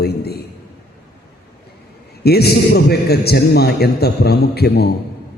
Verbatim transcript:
పోయింది. యేసు ప్రభు యొక్క జన్మ ఎంత ప్రాముఖ్యమో